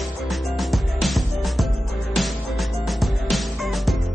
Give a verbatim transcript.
(no speech)